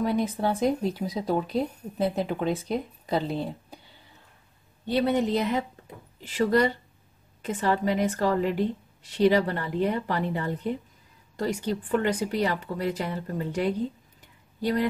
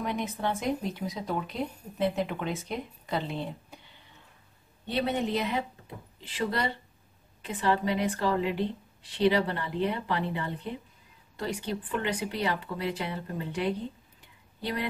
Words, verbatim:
मैंने इस तरह से बीच में से तोड़ के इतने इतने टुकड़े इसके कर लिए हैं। ये मैंने लिया है शुगर के साथ, मैंने इसका ऑलरेडी शीरा बना लिया है पानी डाल के, तो इसकी फुल रेसिपी आपको मेरे चैनल पे मिल जाएगी। ये मैंने